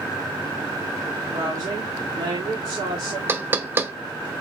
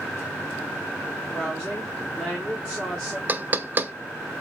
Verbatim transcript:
Browsing language source.